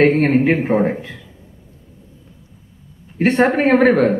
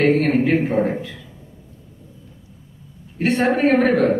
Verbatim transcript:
taking an Indian product. It is happening everywhere.